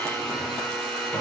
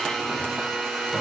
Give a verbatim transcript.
(no speech)